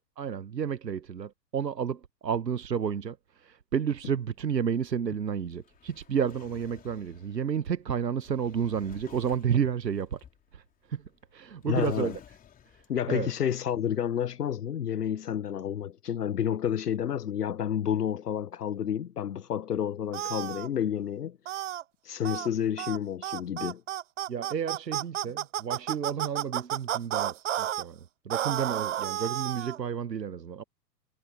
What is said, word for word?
Aynen. Yemekle eğitirler. Onu alıp aldığın süre boyunca belli bir süre bütün yemeğini senin elinden yiyecek. Hiçbir yerden ona yemek vermeyeceksin. Yemeğin tek kaynağının sen olduğunu zannedecek. O zaman deli her şeyi yapar. Bu biraz Ha. öyle. Ya peki Evet. şey saldırganlaşmaz mı? Yemeği senden almak için. Hani bir noktada şey demez mi? Ya ben bunu ortadan kaldırayım. Ben bu faktörü ortadan kaldırayım ve yemeğe sınırsız erişimim olsun gibi. Ya eğer şey değilse, vahşi bir alan almadıysa mümkün demez. Muhtemelen. Rakun deme. Yani rakun bunu diyecek bir hayvan değil en azından.